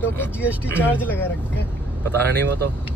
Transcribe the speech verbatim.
क्योंकि GST charge लगा रखा है। पता नहीं वो तो